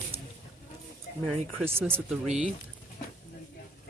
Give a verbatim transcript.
Merry Christmas with the wreath.